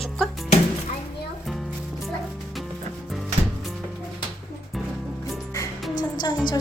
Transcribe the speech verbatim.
줄까? 아니요. 천천히 줘.